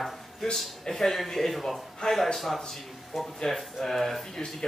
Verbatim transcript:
Dus ik ga jullie even wat highlights laten zien wat betreft uh, video's die ik heb